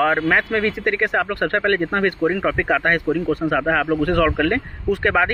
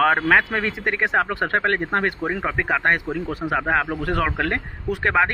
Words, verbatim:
और मैथ्स में भी इसी तरीके से आप लोग सबसे पहले जितना भी स्कोरिंग टॉपिक आता है, स्कोरिंग क्वेश्चन आता है, आप लोग उसे सॉल्व कर लें। उसके बाद